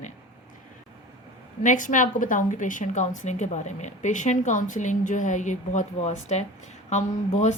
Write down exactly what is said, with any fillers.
Next मैं आपको बताऊंगी पेशेंट काउंसलिंग के बारे में। पेशेंट काउंसलिंग जो है ये बहुत वास्ट है, हम बहुत